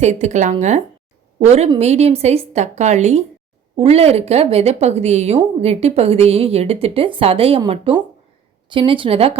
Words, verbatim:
சேர்த்துக்கலாங்க. ஒரு medium size தக்காளி, உள்ளே இருக்க விதை பகுதியையும் கெட்டி பகுதியையும் எடுத்துட்டு சதையை மட்டும் சின்ன சின்னதாக